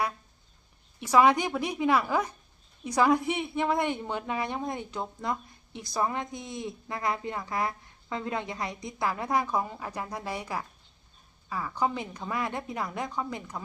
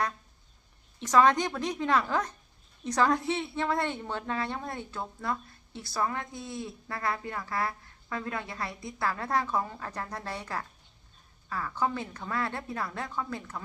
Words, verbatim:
อีกสองนาทีพอดีพี่น้องเอ้ยอีกสองนาทียังไม่ทันได้หมดนะคะยังไม่ทันได้จบเนาะอีกสองนาทีนะคะพี่น้องคะวันพี่น้องจะให้ติดตามแนวทางของอาจารย์ท่านใดกะอ่าคอมเมนต์เข้ามาเด้อพี่น้องเด้อคอมเมนต์เข้า